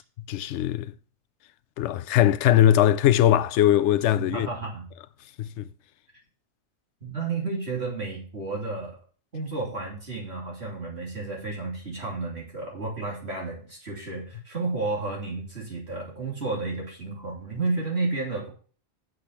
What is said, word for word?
就是不知道看看能不能早点退休吧，所以我有我有这样子的愿景。哈哈哈。那你会觉得美国的工作环境啊，好像人们现在非常提倡的那个 work-life balance，就是生活和您自己的工作的一个平衡。你会觉得那边的